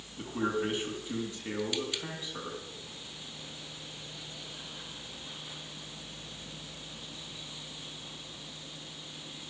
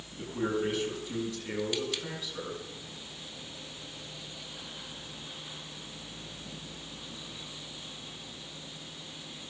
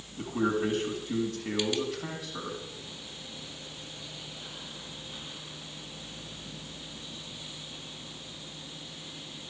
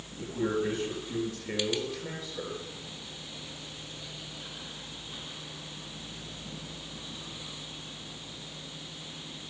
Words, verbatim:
if we are faced with two tails of transfer.